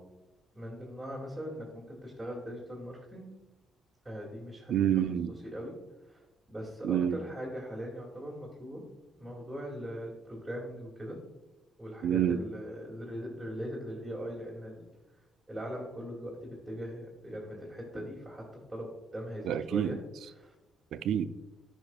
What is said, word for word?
من ضمنها مثلا انك ممكن تشتغل ديجيتال ماركتنج. دي مش مش امم. تخصصي قوي، بس اكتر امم. حاجة حاليا يعتبر مطلوبة موضوع البروجرامينج وكده، والحاجات امم. الريليتد للاي اي، لان العالم كله دلوقتي بيتجه بجد الحتة دي، فحتى الطلب قدام ده هيزيد اكيد. شوية. اكيد.